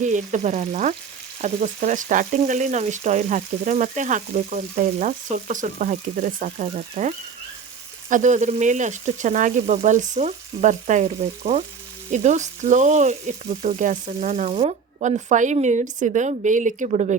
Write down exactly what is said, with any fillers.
ಎದ್ದು ಬರಲ್ಲ. ಅದಕ್ಕೋಸ್ಕರ ಸ್ಟಾರ್ಟಿಂಗಲ್ಲಿ ನಾವು ಇಷ್ಟು ಆಯಿಲ್ ಹಾಕಿದರೆ ಮತ್ತೆ ಹಾಕಬೇಕು ಅಂತ ಇಲ್ಲ, ಸ್ವಲ್ಪ ಸ್ವಲ್ಪ ಹಾಕಿದರೆ ಸಾಕಾಗತ್ತೆ. ಅದು ಅದ್ರ ಮೇಲೆ ಅಷ್ಟು ಚೆನ್ನಾಗಿ ಬಬಲ್ಸು ಬರ್ತಾ ಇರಬೇಕು. ಇದು ಸ್ಲೋ ಇಟ್ಬಿಟ್ಟು ಗ್ಯಾಸನ್ನು ನಾವು ಒಂದು ಫೈವ್ ಮಿನಿಟ್ಸ್ ಇದು ಬೇಯಲಿಕ್ಕೆ ಬಿಡಬೇಕು.